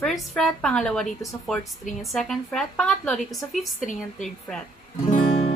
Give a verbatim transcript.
first fret, pangalawa dito sa fourth string yung second fret, pangatlo dito sa fifth string yung third fret.